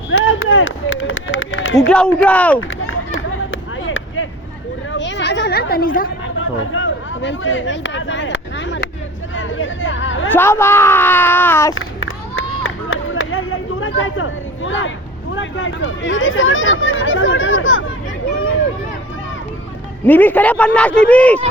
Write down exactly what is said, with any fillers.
उठाव उठाव शाबाश निबीस कडे पन्नास निबीस